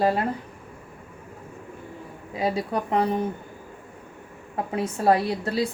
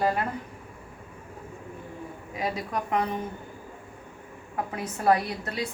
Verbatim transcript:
ਲੈ ਲੈਣਾ। ਇਹ ਦੇਖੋ ਆਪਾਂ ਨੂੰ ਆਪਣੀ ਸਿਲਾਈ ਇੱਧਰਲੀ